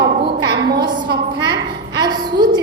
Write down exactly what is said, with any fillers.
ସବୁ କାମ ସଫା ଆଉ ସୁ